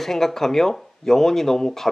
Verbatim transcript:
생각하며 영혼이 너무